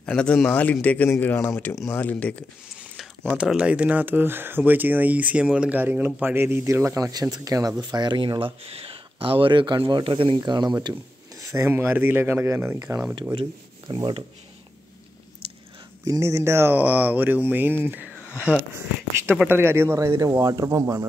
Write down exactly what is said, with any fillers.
അതിനകത്ത് നാല് ഇൻടേക്ക് നിങ്ങൾക്ക് കാണാൻ പറ്റും, നാല് ഇൻടേക്ക്. മാത്രമല്ല ഇതിനകത്ത് ഉപയോഗിച്ചിരിക്കുന്ന ഇ സി എമ്മുകളും കാര്യങ്ങളും പഴയ രീതിയിലുള്ള കണക്ഷൻസൊക്കെയാണ്. അത് ഫയറിങ്ങിനുള്ള ആ ഒരു കൺവേർട്ടറൊക്കെ നിങ്ങൾക്ക് കാണാൻ പറ്റും. സെയിം മാരുതിയിലെ കണക്ക് തന്നെ നിങ്ങൾക്ക് കാണാൻ പറ്റും ഒരു കൺവേർട്ടർ. പിന്നെ ഇതിൻ്റെ ഒരു മെയിൻ ഇഷ്ടപ്പെട്ട ഒരു കാര്യം എന്ന് പറഞ്ഞാൽ ഇതിൻ്റെ വാട്ടർ പമ്പാണ്.